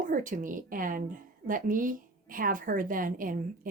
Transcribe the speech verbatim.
her to me and let me have her then in